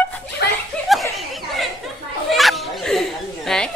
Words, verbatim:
Đấy.